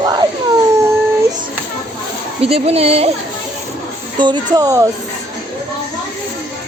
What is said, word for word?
Varmış. Bir de bu ne? Doritos.